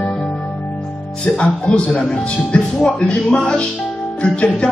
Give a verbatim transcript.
C'est à cause de l'amertume. Des fois, l'image que quelqu'un